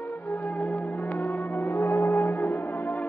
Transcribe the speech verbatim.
(no speech)